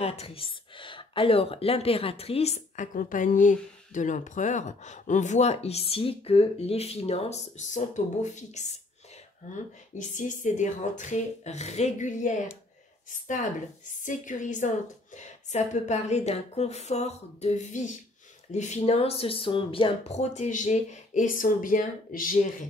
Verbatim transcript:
l'impératrice. Alors, l'impératrice, accompagnée de l'empereur, on voit ici que les finances sont au beau fixe. Hein? Ici, c'est des rentrées régulières, stables, sécurisantes. Ça peut parler d'un confort de vie. Les finances sont bien protégées et sont bien gérées.